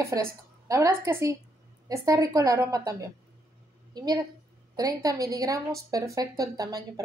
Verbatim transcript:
fresco. La verdad es que sí, está rico el aroma también. Y miren, treinta miligramos, perfecto el tamaño para